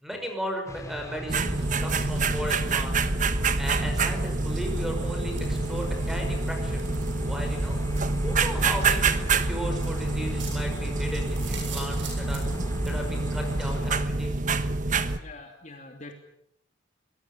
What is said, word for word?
Many modern me- uh, medicines come from forest plants, and, and scientists believe we are only explored a tiny fraction. While you know, who know how many cures for diseases might be hidden in plants that are that are being cut down every day. Yeah, yeah, that